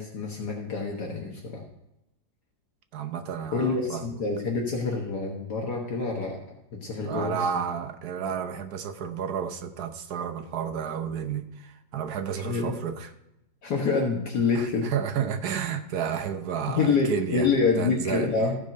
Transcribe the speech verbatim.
بس انك بعيدة يعني بصراحة. عامة قول لي أنا بس انت بفكر. بتحب تسافر بره كده ولا بتسافر جوه أنا بس؟ يعني أنا بحب أسافر بره، بس أنت هتستغرب الحوار ده أوي مني. أنا بحب أسافر في ليه؟ أفريقيا. بجد ليه كده؟ بحب. قول لي إيه اللي كينيا، يوديك تنزانيا. كده؟